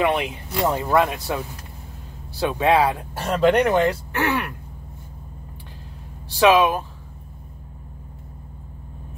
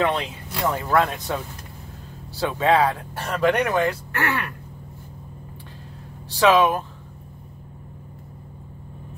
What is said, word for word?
you only you only run it so so bad. But anyways, so